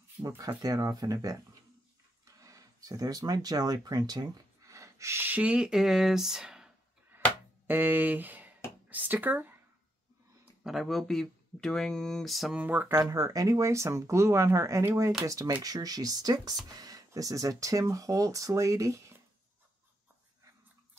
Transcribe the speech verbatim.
we'll cut that off in a bit. So there's my jelly printing. She is a sticker, but I will be doing some work on her anyway, some glue on her anyway, just to make sure she sticks. This is a Tim Holtz lady.